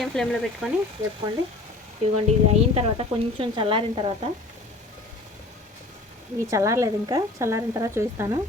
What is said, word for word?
ఫ్లేమ్లో పెట్టుకొని వేపుకోండి. ఇదిగోండి, ఇది అయిన తర్వాత కొంచెం చల్లారిన తర్వాత, ఇది చల్లారలేదు ఇంకా, చల్లారిన తర్వాత చూపిస్తాను.